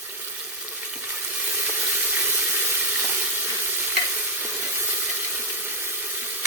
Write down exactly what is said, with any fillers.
(no speech)